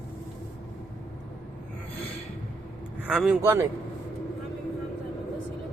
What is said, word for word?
হামিম কোনে